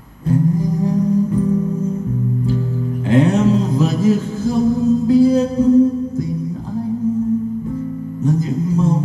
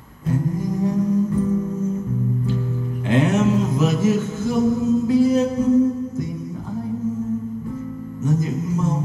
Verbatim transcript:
Em vừa như không biết tình anh là những màu